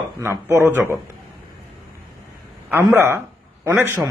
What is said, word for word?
না পরজগৎ। আমরা অনেক সময়